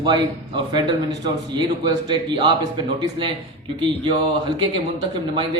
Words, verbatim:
Dubai और federal minister से ये रिक्वेस्ट है कि आप इस पर नोटिस लें, क्योंकि जो हल्के के मुंतखब नुमाइंदे